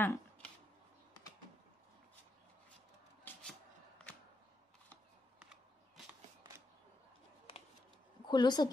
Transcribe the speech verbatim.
คุณรู้สึก